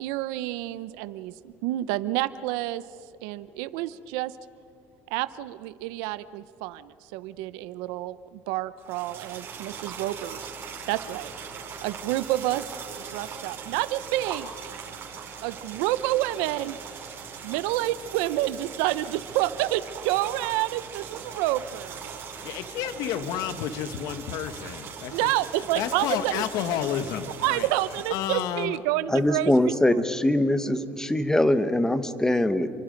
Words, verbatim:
earrings and these, the necklace, and it was just absolutely idiotically fun. So we did a little bar crawl as Missus Ropers. That's right. A group of us dressed up. Not just me. A group of women, middle-aged women, decided to try to go around as Missus Ropers. Yeah, it can't be a romp with just one person. That's no, it's like that's called alcoholism. I know, and it's um, just me going to the I just want to say that she Missus She Helen and I'm Stanley.